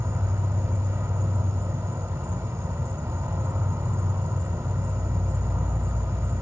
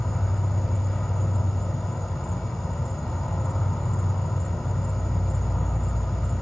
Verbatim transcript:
(no speech)